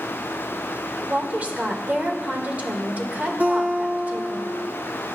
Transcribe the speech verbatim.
Walter Scott thereupon determined to cut off